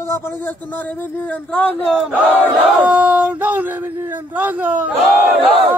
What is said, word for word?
పనిచేస్తున్న రెవెన్యూ యంత్రాంగం, down down revenue యంత్రాంగం.